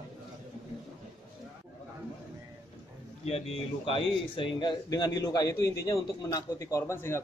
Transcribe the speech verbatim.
Ya dilukai, sehingga dengan dilukai itu intinya untuk menakuti korban sehingga